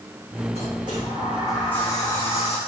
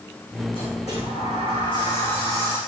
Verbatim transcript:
(no speech)